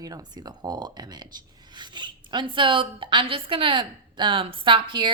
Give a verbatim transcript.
you don't see the whole image. And so I'm just going to um, stop here.